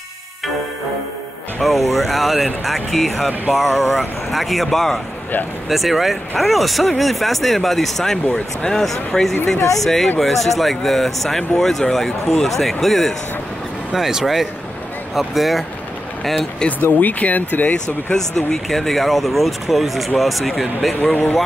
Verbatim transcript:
Oh, we're out in Akihabara. Akihabara. Yeah. Did I say it right? I don't know. There's something really fascinating about these signboards. I know it's a crazy thing to say, but it's just like the signboards are like the coolest thing. Look at this. Nice, right? Up there. And it's the weekend today, so because it's the weekend, they got all the roads closed as well, so you can, we're, we're walking